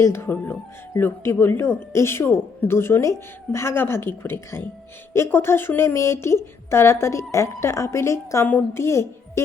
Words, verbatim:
ধরল। লোকটি বলল, এসো দুজনে ভাগাভাগি করে খাই। এ কথা শুনে মেয়েটি তাড়াতাড়ি একটা আপেলে কামড় দিয়ে